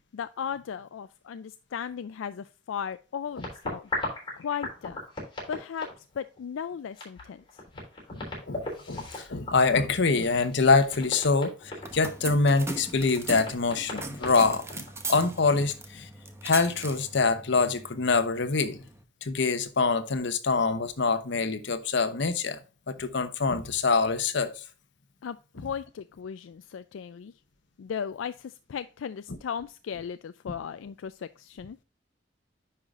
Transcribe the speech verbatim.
The order of understanding has a fire always low, quieter, perhaps, but no less intense. I agree, and delightfully so. Yet the romantics believe that emotion, raw, unpolished, held truths that logic could never reveal. To gaze upon a thunderstorm was not merely to observe nature, but to confront the soul itself. A poetic vision, certainly, though I suspect thunderstorms care little for our introspection.